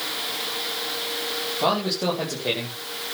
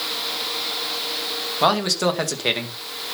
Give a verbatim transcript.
While he was still hesitating,